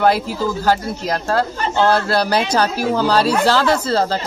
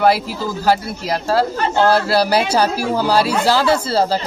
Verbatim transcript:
आई थी तो उद्घाटन किया था और मैं चाहती हूँ हमारी ज्यादा से ज्यादा